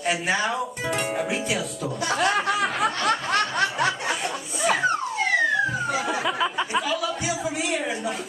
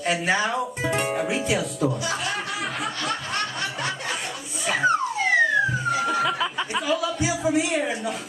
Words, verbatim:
And now, a retail store. It's all uphill from here.